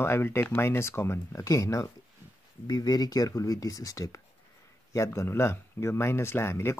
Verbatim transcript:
Now I will take minus common. Okay, now be very careful with this step. याद गर्नु ल, यो minus लाई हामीले